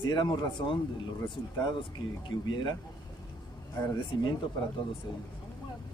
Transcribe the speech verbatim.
Si diéramos razón de los resultados que, que hubiera, agradecimiento para todos ellos.